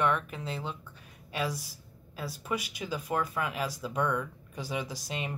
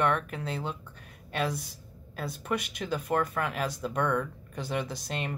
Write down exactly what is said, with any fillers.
dark and they look as as pushed to the forefront as the bird because they're the same